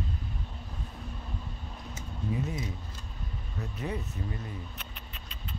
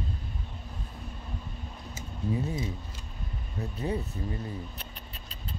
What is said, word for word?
Милый, надеюсь, милый.